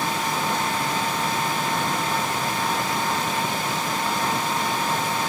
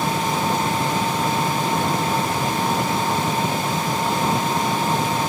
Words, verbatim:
(no speech)